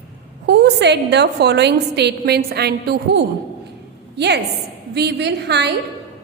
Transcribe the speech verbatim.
Who said the following statements and to whom? Yes, we will hide